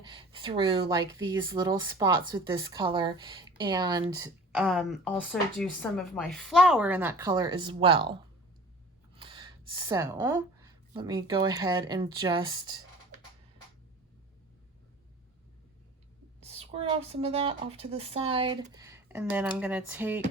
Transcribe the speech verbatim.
through like these little spots with this color, and um, also do some of my flower in that color as well. So let me go ahead and just squirt off some of that off to the side. And then I'm going to take